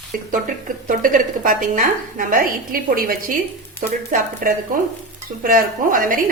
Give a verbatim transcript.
தொட்டுக்கு தொட்டுக்கிறதுக்கு பாத்தீங்கன்னா நம்ம இட்லி பொடி வச்சு தொட்டு சாப்பிட்றதுக்கும் சூப்பரா இருக்கும். அதே மாதிரி